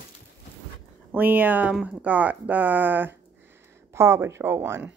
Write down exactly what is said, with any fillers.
Liam got the Paw Patrol one.